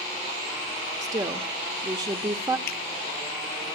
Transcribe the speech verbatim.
Still, we should be fine.